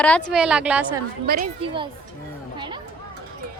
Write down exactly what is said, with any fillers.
बराच वेळ लागला असेल, बरेच दिवस है ना.